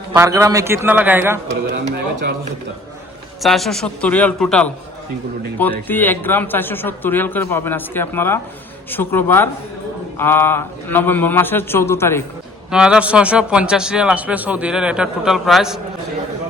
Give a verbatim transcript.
पर ग्राम में कितना लगाएगा? पर ग्राम में चार सौ सत्तर चार सौ सत्तर रियाल টোটাল প্রতি এক গ্রাম চারশো সত্তর রিয়াল করে পাবেন। আজকে আপনারা শুক্রবার নভেম্বর মাসের চৌদ্দ তারিখ নয় হাজার ছয়শো পঞ্চাশ রিয়াল আসবে সৌদি এর এটা টোটাল প্রাইস।